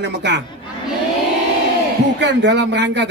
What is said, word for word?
Mekah. Bukan dalam rangka